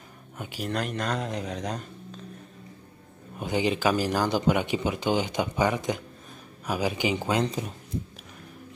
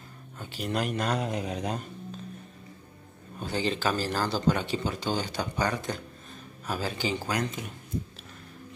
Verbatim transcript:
Aquí no hay nada de verdad. Voy a seguir caminando por aquí, por todas estas partes, a ver qué encuentro.